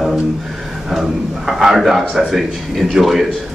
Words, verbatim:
Um, um, our docs, I think, enjoy it.